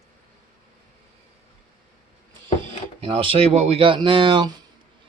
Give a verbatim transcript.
And I'll show you what we got now.